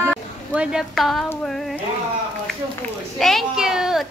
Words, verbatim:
What a power! Thank you!